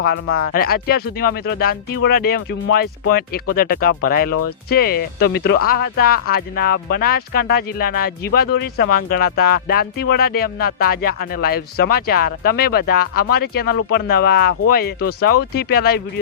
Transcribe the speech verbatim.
હાલમાં અને અત્યાર સુધીમાં મિત્રો દાંતીવાડા ડેમ ચુમ્માલીસ પોઈન્ટ એકોતેર ટકા ભરાયેલો છે। તો મિત્રો આ હતા આજના બનાસકાંઠા જિલ્લાના જીવાદોરી સમાન ગણાતા દાંતીવાડા ડેમના તાજા અને લાઈવ સમાચાર। તમે બધા અમારી ચેનલ ઉપર નવા હોય તો સૌથી પહેલા વિડીયો